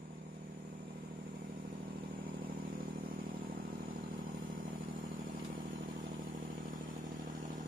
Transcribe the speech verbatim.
(no speech)